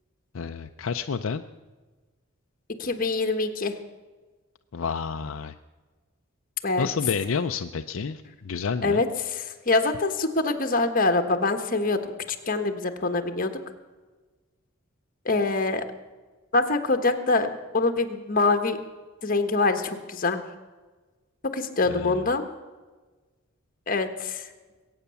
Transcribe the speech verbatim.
Ee, kaç model? iki bin yirmi iki. Vay. Nasıl, Evet. beğeniyor musun peki? Güzel mi? Evet. Ya zaten Skoda güzel bir araba. Ben seviyordum. Küçükken de biz hep ona biniyorduk. Ee, zaten Kodiaq onun bir mavi rengi vardı. Çok güzel. Çok istiyordum Ee, ondan. Evet.